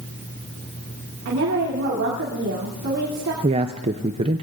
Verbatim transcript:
I never ate a more welcome meal, but we stopped. We asked if we could